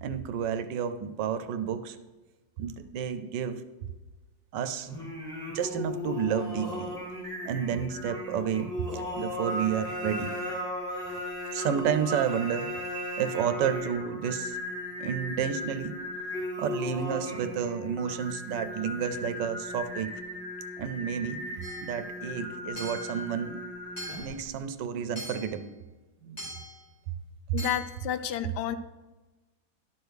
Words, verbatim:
and cruelty of powerful books. They give us just enough to love deeply and then step away before we are ready. Sometimes I wonder if authors do this intentionally or leaving us with uh, emotions that lingers like a soft ache. And maybe that ache is what someone makes some stories unforgettable. That's such an on